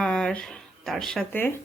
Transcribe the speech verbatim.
আর তার সাথে